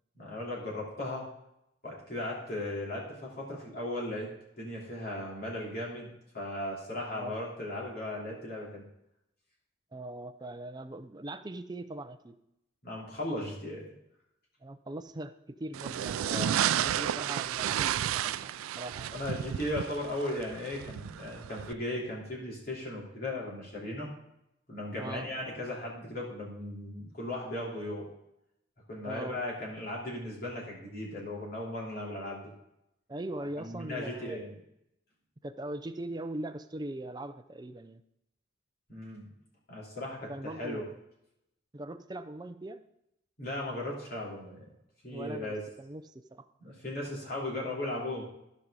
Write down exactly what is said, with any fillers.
انا اقول لك جربتها. بعد كده قعدت لعبت فيها فترة. في الأول لقيت الدنيا فيها ملل جامد، فالصراحة اه. لما رحت ألعبها لعبت لعبة تانية. اه فعلا انا ب... ب- لعبت جي تي اي طبعا اكيد. أنا مخلص جي تي إيه. انا مخلصها كتير برضو يعني. جي تي اي صراحه من الالعاب اللي بحبها صراحه يعني. أنا جي تي إيه يعتبر أول يعني إيه كان يعني كان في جاي كان في بلاي ستيشن وكده كنا شارينه. كنا مجمعين اه. يعني كذا حد كده، كنا من كل واحد بياخده يوم. كنا إيه اه. بقى، كان الألعاب دي بالنسبة لنا كانت جديدة، اللي هو كنا أول مرة نلعب الألعاب دي. ايوه هي كان منها جي تي اصلا إيه. كانت أول جي تي اي دي اول لعبه ستوري العبها تقريبا يعني. امم الصراحة وكان كانت برضو حلوة. جربت تلعب اونلاين فيها؟ لا، ما جربتش ألعب والله. في ولا انا بس كان نفسي بصراحه. في ناس اصحابي جربوا يلعبوه.